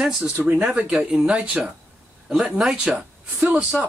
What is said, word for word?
senses to re-navigate in nature and let nature fill us up